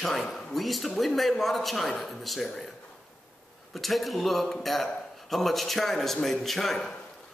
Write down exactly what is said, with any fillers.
China. We used to, we made a lot of China in this area. But take a look at how much China is made in China.